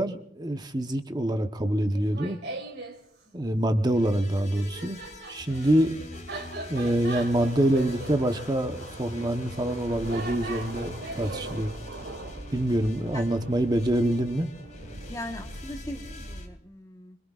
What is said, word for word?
e, fizik olarak kabul ediliyordu. E, madde olarak daha doğrusu. Şimdi e, yani maddeyle birlikte başka formların falan olabileceği üzerinde tartışılıyor. Bilmiyorum, anlatmayı becerebildin mi? Yani aslında şey